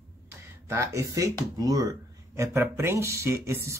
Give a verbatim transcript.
tá? Efeito blur é para preencher esses